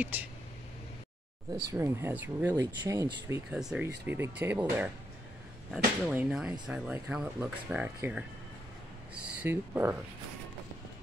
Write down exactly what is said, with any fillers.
This room has really changed because there used to be a big table there. That's really nice. I like how it looks back here. Super.